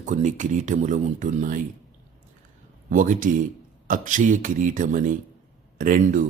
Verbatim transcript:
కొన్ని కిరీటములు ఉంటున్నాయి. ఒకటి అక్షయ కిరీటమని, రెండు